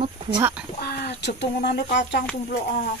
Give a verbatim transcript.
Kuha. Ah, jek tunggunane kacang tumplok. Ah.